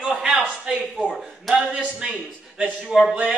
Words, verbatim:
your house paid for. None of this means that you are blessed.